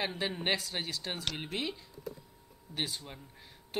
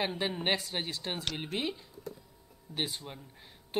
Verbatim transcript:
and then next resistance will be this one. तो